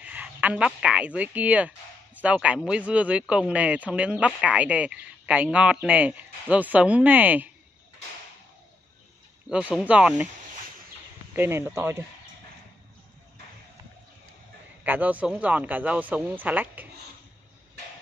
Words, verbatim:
Ăn bắp cải dưới kia, rau cải muối dưa dưới cùng này, xong đến bắp cải này, cải ngọt này, rau sống này, rau sống giòn này. Cây này nó to chưa? Cả rau sống giòn, cả rau sống xà lách.